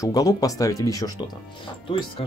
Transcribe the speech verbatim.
уголок поставить или еще что-то. То есть, скажем,